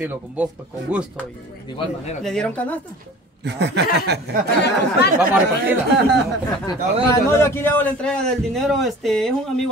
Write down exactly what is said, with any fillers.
Y lo con vos, pues con gusto y de igual manera. ¿Le dieron canasta? Vamos a repartirla. No, yo aquí le hago la entrega del dinero, este, es un amigo.